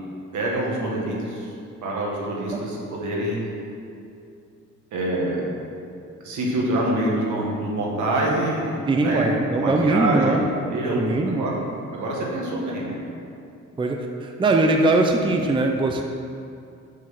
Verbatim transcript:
pegam os movimentos para os turistas poderem eh, se infiltrar no meio dos mo dos mortais e, Sim, né, ué, é o é uma o mínimo, né, viagem. é o Meu, mínimo. agora agora você pensou bem. Pois é. Não, e o legal é o seguinte, né, você